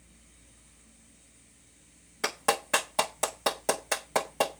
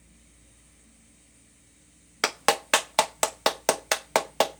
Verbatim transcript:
(no speech)